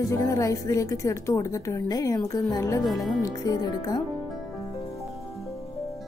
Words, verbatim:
വെച്ചിരിക്കുന്ന റൈസ് ഇതിലേക്ക് ചേർത്ത് കൊടുത്തിട്ടുണ്ട്. ഇനി നമുക്ക് നല്ലതുപോലെ മിക്സ് ചെയ്തെടുക്കാം.